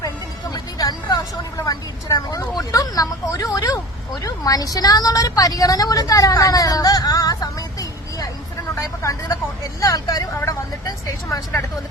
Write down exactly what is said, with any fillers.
ഒട്ടും നമുക്ക് ഒരു ഒരു ഒരു മനുഷ്യനാന്നുള്ള ഒരു പരിഗണന പോലും തരാനാണ് ആ സമയത്ത് ഈ ഇൻസിഡന്റ് ഉണ്ടായപ്പോ കണ്ടിരുന്ന എല്ലാ ആൾക്കാരും അവിടെ വന്നിട്ട് സ്റ്റേഷൻ മാസ്റ്ററുടെ അടുത്ത് വന്നിട്ട്